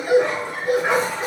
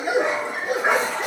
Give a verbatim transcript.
(no speech)